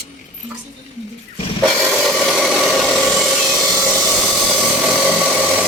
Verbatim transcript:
(no speech)